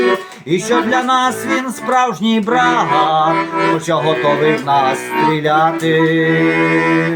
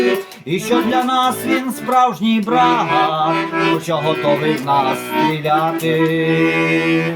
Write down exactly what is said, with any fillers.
і що для нас він справжній брат, хоча готовий в нас стріляти.